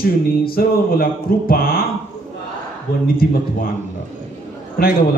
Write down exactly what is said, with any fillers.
सर्व बोला कृपा व नीतिमत्वान. पुन्हा एकदा बोला.